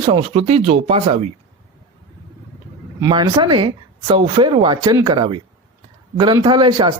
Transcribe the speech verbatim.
संस्कृती जोपासावी. माणसाने चौफेर वाचन करावे. ग्रंथालय शास्त्र